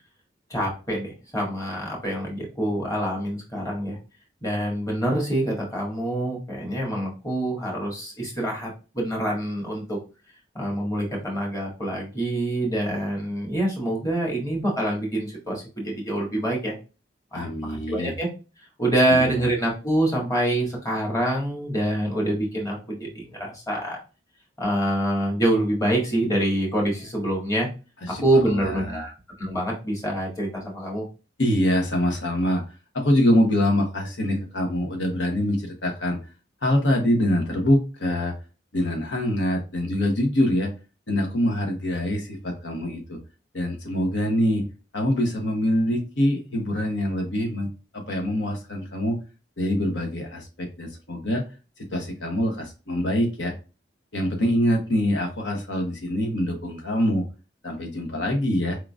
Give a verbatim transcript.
Capek deh sama apa yang lagi aku alamin sekarang ya. Dan bener sih kata kamu, kayaknya emang aku harus istirahat beneran untuk, eee, memulihkan tenaga aku lagi dan ya semoga ini bakalan bikin situasiku jadi jauh lebih baik ya. Wah, makasih banyak Amin. ya, udah Iya. dengerin aku sampai sekarang dan udah bikin aku jadi ngerasa, eee, jauh lebih baik sih dari kondisi sebelumnya. Ah, Aku bener-bener syukurlah. seneng banget bisa cerita sama kamu. Iya, sama-sama. Aku juga mau bilang makasih nih ke kamu udah berani menceritakan hal tadi dengan terbuka, dengan hangat, dan juga jujur ya. Dan aku menghargai sifat kamu itu. Dan semoga nih kamu bisa memiliki hiburan yang lebih mem- apa ya memuaskan kamu dari berbagai aspek dan semoga situasi kamu lekas membaik ya. Yang penting ingat nih, aku akan selalu di sini mendukung kamu. Sampai jumpa lagi ya.